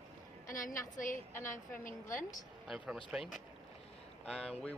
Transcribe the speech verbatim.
And I'm Natalie, and I'm from England. I'm from Spain. And we